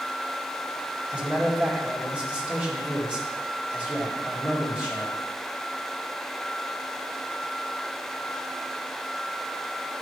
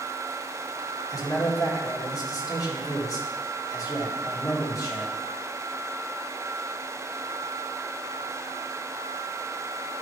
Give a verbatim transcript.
As a matter of fact, however, this distinction is, as yet, by no means sharp.